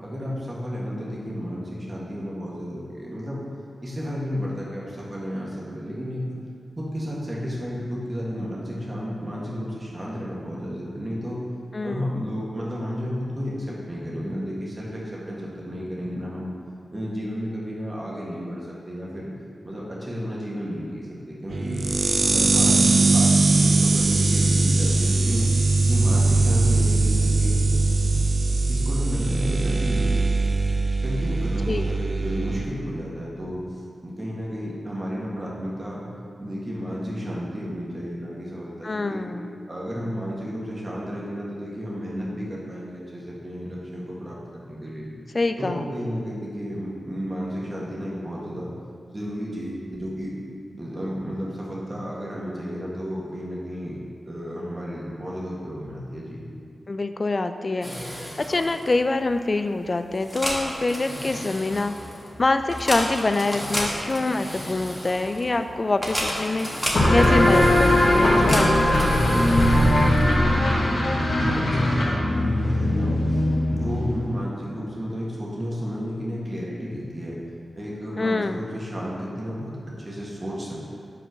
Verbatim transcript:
अगर आप सफल हैं ना तो देखिए मानसिक शांति होना बहुत ज़रूरी है। मतलब इससे फ़र्क नहीं पड़ता कि आप सफल हैं, असफल हैं, लेकिन एक खुद के साथ सैटिस्फाइड, खुद के साथ मानसिक शांत मानसिक रूप से शांत रहना बहुत ज़्यादा ज़रूरी है। नहीं तो अ, हम हुँ। लोग मतलब हम जो है खुद को ही एक्सेप्ट नहीं करेंगे ना, देखिए सेल्फ एक्सेप्टेंस जब तक नहीं करेंगे ना हम अ, जीवन में कभी ना आगे नहीं बढ़ सकते या फिर मतलब अच्छे से अपना जीवन नहीं जी सकते। क्योंकि सफलता आज आज किसी को तो कभी देखिए मिल ही जाती है, लेकिन ये मानसिक शांति होनी चाहिए देखिए इसको ना मिलना जल्दी कंटिन्यू करना बहुत जी। ज़्यादा देखिए मुश्किल हो जाता है। तो कहीं न कहीं हमारी ना प्राथमिकता देखिए मानसिक शांति होनी चाहिए, ना कि सफलता। क्योंकि हुँ। अगर हम मानसिक रूप से शांत रहेंगे ना, तो देखिए हम मेहनत भी कर पाएँगे अच्छे से अपने लक्ष्यों को प्राप्त करने के लिए। सही तो कहा। कहीं न कहीं देखिए उम, मानसिक शांति ना एक बहुत ज़्यादा ज़रूरी चीज़ है जो कि अ, मतलब सफलता अगर हमें चाहिए ना तो कहीं न कहीं अ, हमारे लिए बहुत ज़्यादा उपयोग में आती है। जी। बिल्कुल आती है। अच्छा ना कई बार हम फ़ेल हो जाते हैं तो फ़ेलियर के समय ना मानसिक शांति बनाए रखना क्यों महत्वपूर्ण होता है? ये आपको वापस उठने में कैसे मदद करती है? इस बारे में बताइए। जी, देखिए शांति जो है ना, वो हमें मानसिक रूप से मतलब एक सोचने और समझने की ना एक क्लैरिटी देती है। एक मानसिक रूप हुँ। से शांत व्यक्ति ना बहुत अच्छे से सोच सकता है।